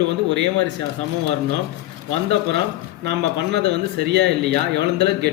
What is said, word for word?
வந்து ஒரே மாதிரி சமம் வரணும். வந்த அப்புறம் நம்ம பண்ணதை வந்து சரியா இல்லையா, எவ்வளோ இருந்தாலும்